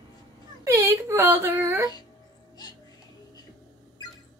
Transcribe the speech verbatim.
Big brother.